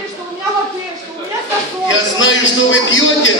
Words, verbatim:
Я знаю, что вы пьете.